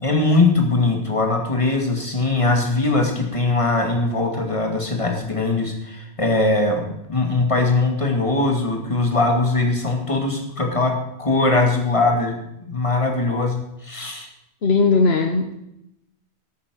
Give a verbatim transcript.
É muito bonito, a natureza, assim, as vilas que tem lá em volta da- das cidades grandes, é um, um país montanhoso, que os lagos eles são todos com aquela cor azulada maravilhosa. Lindo, né?